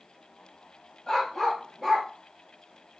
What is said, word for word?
(no speech)